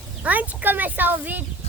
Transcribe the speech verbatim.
Antes de começar o vídeo,